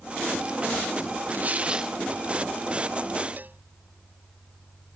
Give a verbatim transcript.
(no speech)